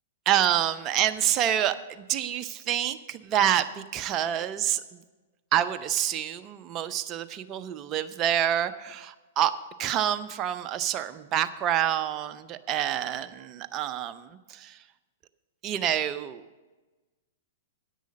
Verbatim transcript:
Um, and so do you think that because I would assume most of the people who live there uh, come from a certain background and, um, you know